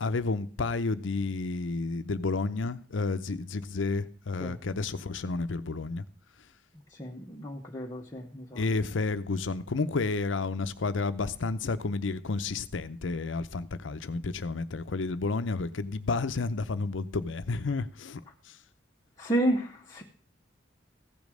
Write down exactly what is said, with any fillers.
avevo un paio di, del Bologna, uh, Zirkzee, uh, sì. che adesso forse non è più il Bologna. Sì, non credo, sì. Esatto. E Ferguson. Comunque era una squadra abbastanza, come dire, consistente al fantacalcio. Mi piaceva mettere quelli del Bologna perché di base andavano molto bene. Sì, sì.